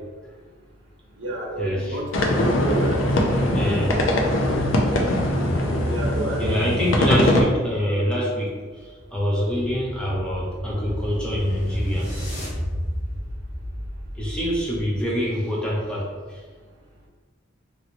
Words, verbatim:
Yeah, there is Yes. nothing to do. And Yeah, go ahead. yeah, I think last week, uh, last week I was reading about agriculture in Nigeria. It seems to be very important part